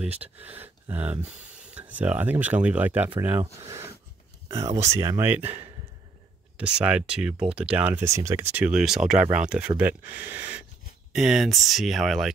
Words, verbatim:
least. Um, so I think I'm just going to leave it like that for now. Uh, we'll see. I might decide to bolt it down if it seems like it's too loose. I'll drive around with it for a bit and see how I like